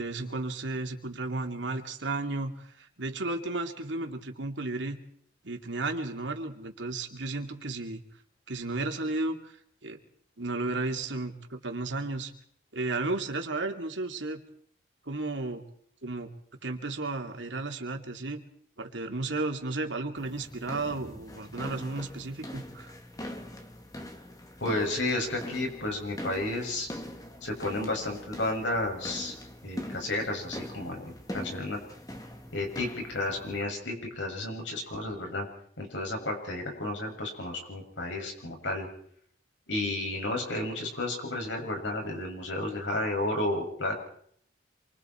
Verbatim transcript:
De vez en cuando se, se encuentra algún animal extraño. De hecho, la última vez que fui me encontré con un colibrí y tenía años de no verlo. Entonces yo siento que si, que si no hubiera salido, eh, no lo hubiera visto en capaz más años. Eh, a mí me gustaría saber, no sé, usted cómo, cómo, por qué empezó a, a ir a la ciudad y así, aparte de ver museos, no sé, algo que le haya inspirado o alguna razón en específico. Pues sí, es que aquí, pues en mi país se ponen bastantes bandas eh, caseras, así como eh, canciones na- eh, típicas, comidas típicas, hacen muchas cosas, ¿verdad? Entonces, aparte de ir a conocer, pues conozco mi país como tal. Y no, es que hay muchas cosas que ofrecer, ¿verdad? Desde museos de jade, oro, plata